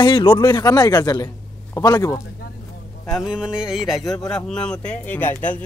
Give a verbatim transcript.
সেই লোড লৈ থকা নাই গাছ ডালে ক'ব লাগিব আমি মানে এই ৰাইজৰ পৰা শুনা মতে এই গাছডাল